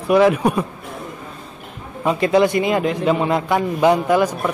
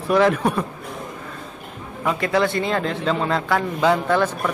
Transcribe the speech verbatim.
Suara dong. Oke, kita lihat sini ada yang sedang mengenakan bantal seperti